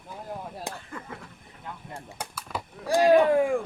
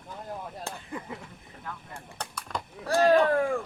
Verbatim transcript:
น้องจะบอกใช่ไหมน้องแม่นบอก